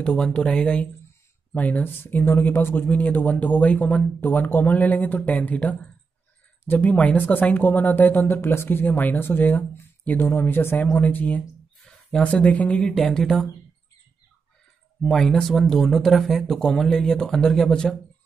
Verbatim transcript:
तो वन तो रहेगा ही, माइनस इन दोनों के पास कुछ भी नहीं है तो वन तो होगा ही कॉमन, तो वन कॉमन ले लेंगे तो टेन थीटा। जब भी माइनस का साइन कॉमन आता है तो अंदर प्लस की जगह माइनस हो जाएगा, ये दोनों हमेशा सेम होने चाहिए। यहाँ से देखेंगे कि टेन थीटा माइनस वन दोनों तरफ है तो कॉमन ले लिया, तो अंदर क्या बचा